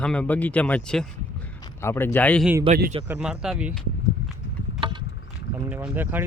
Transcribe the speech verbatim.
અમે બગીચામાં જ છે, આપણે જાય એ બાજુ ચક્કર મારતા આવીએ, તમને પણ દેખાડી